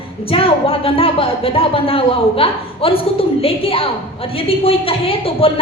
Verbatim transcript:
जाओ वहाँ गधा गधा बंधा हुआ होगा और उसको तुम लेके आओ, और यदि कोई कहे तो बोलना